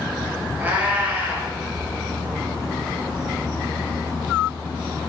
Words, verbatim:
(no speech)